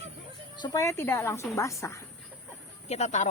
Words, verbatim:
supaya tidak langsung basah. Kita taruh